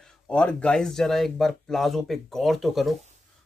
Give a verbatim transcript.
और गाइस जरा एक बार प्लाजो पे गौर तो करो,